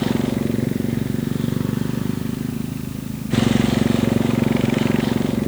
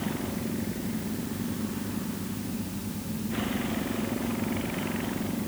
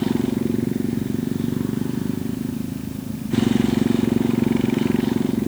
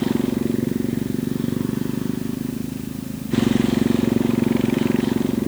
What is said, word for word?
(no speech)